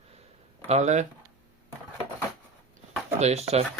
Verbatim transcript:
ale to jeszcze